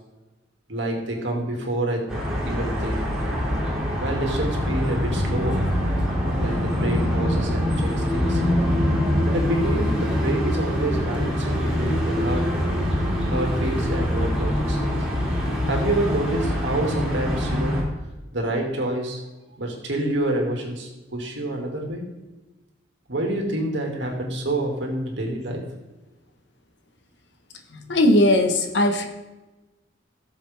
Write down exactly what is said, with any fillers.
like they come before I even think. While decisions feel a bit slow, then the brain pauses and checks things. But I believe the brain is always balancing between the learn, learn things and work things. Have you ever noticed how sometimes you know the right choice, but still your emotions push you another way? Why do you think that happens so often in daily life? Ah, yes, I